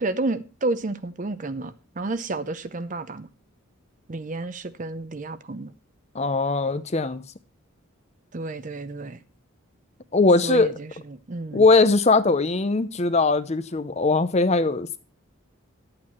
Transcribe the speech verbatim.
对，窦窦靖童不用跟了，然后他小的是跟爸爸嘛，李嫣是跟李亚鹏的。哦，这样子。对对对，我是所以就是嗯，我也是刷抖音知道这个是王王菲，她有